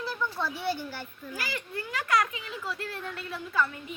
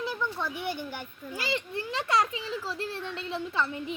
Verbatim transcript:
കൊതി വരും. നിങ്ങൾക്ക് ആർക്കെങ്കിലും കൊതി വരുന്നുണ്ടെങ്കിൽ ഒന്ന് കമന്റ്